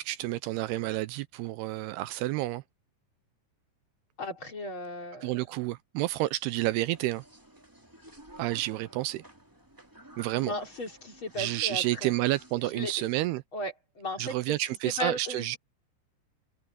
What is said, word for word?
que tu te mettes en arrêt maladie pour, heu, harcèlement, hein. Après, heu Pour le coup, moi fran je te dis la vérité, hein. Ah, j'y aurais pensé. Vraiment. ben, c'est ce qui s'est Je passé j'ai été après. malade pendant Je une l'ai semaine, ouais, ben, en je fait, reviens, c'est ce tu me qui fais s'est ça, je te passé. ju